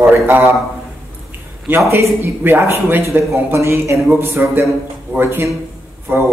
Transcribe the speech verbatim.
Sorry. Uh, in our case, we actually went to the company and we observed them working for a